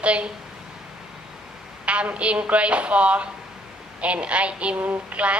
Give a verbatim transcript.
I'm in grade four and I am in class